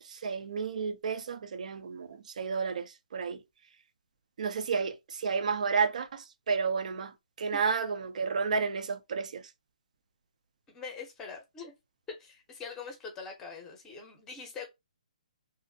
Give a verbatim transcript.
seis mil pesos, que serían como seis dólares por ahí. No sé si hay, si hay más baratas, pero bueno, más que nada como que rondan en esos precios. Me, espera, es que algo me explotó la cabeza, ¿sí? Dijiste